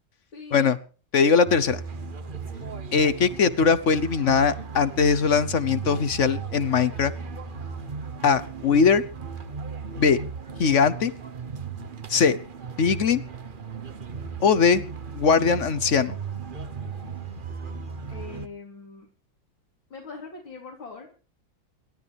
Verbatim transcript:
Sí. Bueno, te digo la tercera. Eh, ¿qué criatura fue eliminada antes de su lanzamiento oficial en Minecraft? A. Wither. B. Gigante. C. Piglin. O D. Guardián anciano. Em, ¿me puedes repetir, por favor?